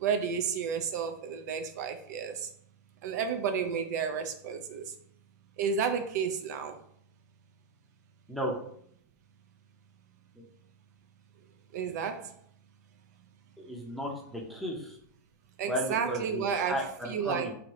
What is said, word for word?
Where do you see yourself in the next five years? And everybody made their responses. Is that the case now? No, Is that it's not the case. Why? Because exactly we why I have an feel like army.